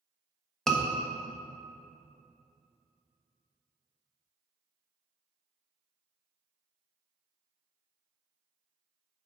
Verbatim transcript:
(no speech)